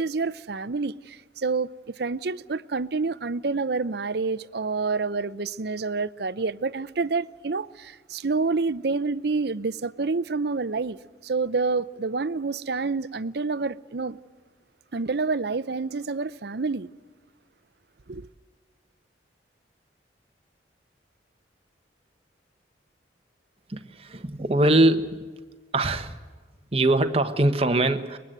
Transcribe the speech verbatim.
is your family. So friendships would continue until our marriage or our business or our career, but after that, you know, slowly they will be disappearing from our life. So the the one who stands until our, you know, until our life ends is our family. Well, you are talking from an